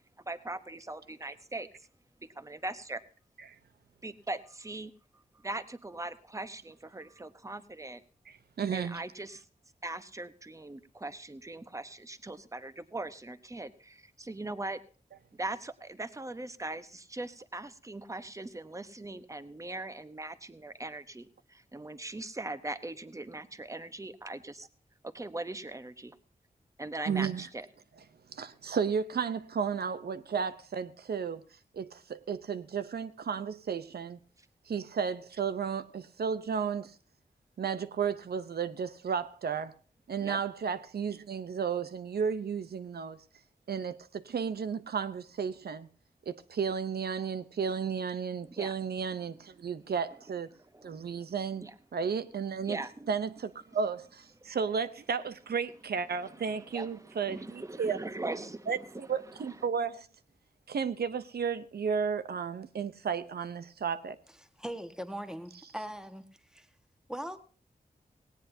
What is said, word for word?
and buy properties all over the United States, become an investor. Be, but see, that took a lot of questioning for her to feel confident. Mm-hmm. And I just asked her dream question, dream questions. She told us about her divorce and her kid. So you know what? That's that's all it is, guys. It's just asking questions and listening and mirror and matching their energy. And when she said that agent didn't match her energy, I just, okay, what is your energy? And then I matched it. So you're kind of pulling out what Jack said too. It's it's a different conversation. He said Phil, Phil Jones' magic words was the disruptor. And yep. now Jack's using those and you're using those. And it's the change in the conversation. It's peeling the onion, peeling the onion, peeling yeah. the onion till you get to the reason, yeah. right? And then yeah. it's then it's a close. So let's. That was great, Carol. Thank you yeah. for details. Let's see what Kim Borst. Kim, give us your your um, insight on this topic. Hey, good morning. Um, well,